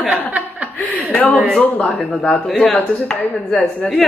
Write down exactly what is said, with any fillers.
Ja. Wel op zondag inderdaad, op zondag ja. tussen vijf en zes. Net ja.